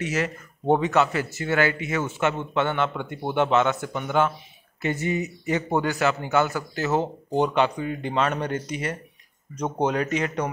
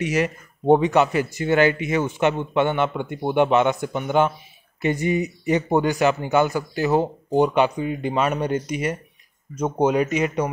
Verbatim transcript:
है वो भी काफ़ी अच्छी वैरायटी है, उसका भी उत्पादन आप प्रति पौधा बारह से पंद्रह केजी एक पौधे से आप निकाल सकते हो और काफ़ी डिमांड में रहती है। जो क्वालिटी है टोमेटो